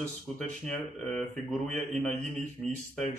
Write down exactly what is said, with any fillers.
skutečně figuruje i na jiných místech